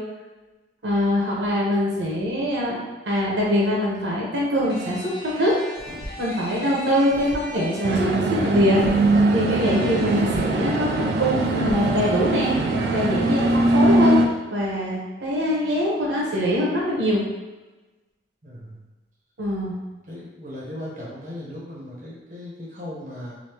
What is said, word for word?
Ờ, hoặc là mình sẽ, ơ à, đặc biệt là mình phải tăng cường sản xuất trong nước, mình phải đầu tư cái công nghệ sản xuất xứ nội địa, thì như vậy thì mình sẽ có nguồn cung là đầy đủ nè, và dĩ nhiên phong phú hơn và cái, a, giá của nó sẽ rẻ hơn rất là nhiều. Ừ. Ờ. Cái, gọi là, cái quan trọng mình thấy nhà nước mình mà cái cái cái khâu mà